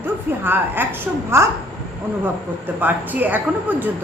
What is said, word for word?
তো হ্যাঁ একশো ভাগ অনুভব করতে পারছি এখনো পর্যন্ত